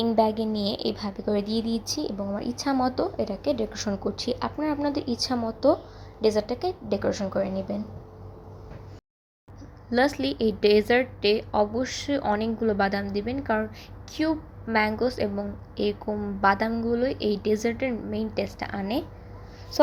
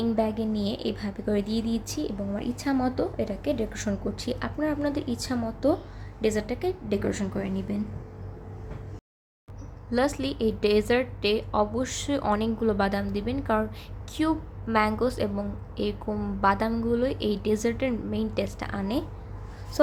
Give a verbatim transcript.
ব্যাগে নিয়ে এইভাবে করে দিয়ে দিয়েছি এবং আমার ইচ্ছা মতো এটাকে ডেকোরেশন করছি। আপনারা আপনাদের ইচ্ছা মতো ডেজার্টটাকে ডেকোরেশন করে নেবেন। লাস্টলি এই ডেজার্টে অবশ্যই অনেকগুলো বাদাম দিবেন, কারণ কিউব ম্যাঙ্গোস এবং এরকম বাদামগুলোই এই ডেজার্টের মেইন টেস্টটা আনে। সো